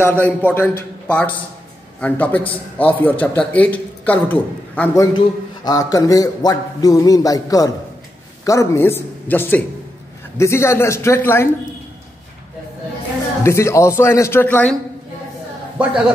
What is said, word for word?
are the important parts and topics of your chapter eight, curve tool. I am going to uh, convey what do you mean by curve. Curve means, just say, this is a straight line. Yes, this is also a straight line. Yes, but